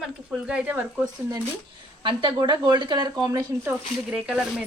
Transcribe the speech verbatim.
మనకి ఫుల్గా అయితే వర్క్ వస్తుందండి. అంతా కూడా గోల్డ్ కలర్ కాంబినేషన్తో వస్తుంది, గ్రే కలర్ మీద.